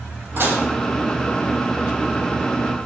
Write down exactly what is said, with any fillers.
(no speech)